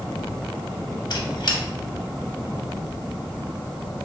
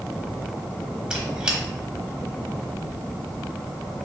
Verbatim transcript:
(no speech)